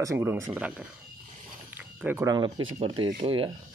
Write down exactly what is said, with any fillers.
Sing gurung sing terakhir. Oke, kurang lebih seperti itu ya.